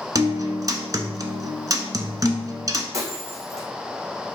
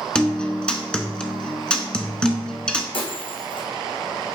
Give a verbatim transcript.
(no speech)